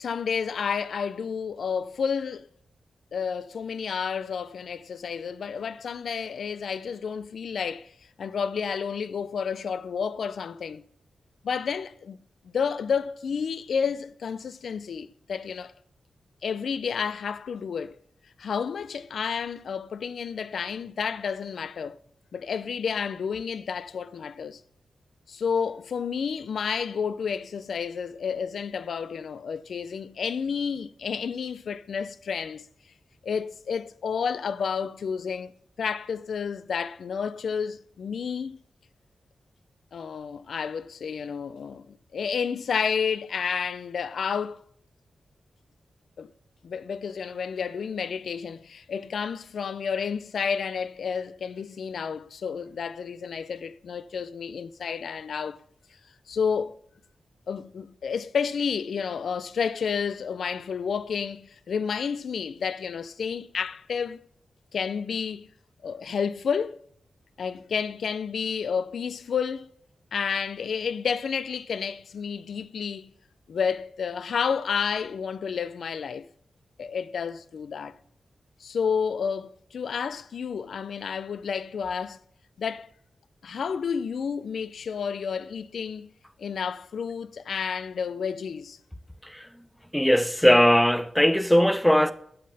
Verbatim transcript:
Some days i i do a full uh, so many hours of you know exercises, but but some days I just don't feel like, and probably I'll only go for a short walk or something. But then the the key is consistency, that you know every day I have to do it. How much I am uh, putting in the time, that doesn't matter, but every day I'm doing it, that's what matters. So for me, my go-to exercises i- isn't about you know uh, chasing any any fitness trends. It's it's all about choosing practices that nurtures me. Uh, I would say you know uh, inside and out, be- because you know when we are doing meditation, it comes from your inside and it is, can be seen out. So that's the reason I said it nurtures me inside and out. So um, especially you know uh, stretches, uh, mindful walking reminds me that you know staying active can be uh, helpful, and can can be uh, peaceful, and it it definitely connects me deeply with uh, how I want to live my life. It does do that. So uh, to ask you, I mean, I would like to ask that how do you make sure you're eating enough fruits and uh, veggies? Yes, uh, thank you so much for asking.